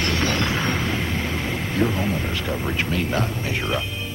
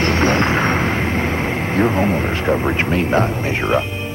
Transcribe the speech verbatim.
Your homeowner's coverage may not measure up.